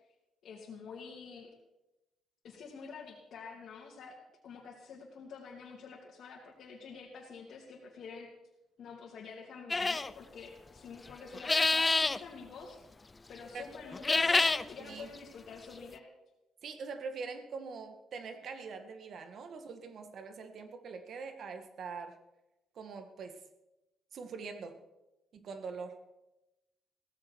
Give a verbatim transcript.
es muy, es que es muy radical, ¿no? O sea, como que hasta cierto punto daña mucho a la persona, porque de hecho ya hay pacientes que prefieren, no, pues allá déjame morir, porque si me pones una cosa, amigos, pero sufren mucho, ya no pueden disfrutar su vida. Sí, o sea, prefieren como tener calidad de vida, ¿no? Los últimos, tal vez el tiempo que le quede, a estar como, pues, sufriendo y con dolor.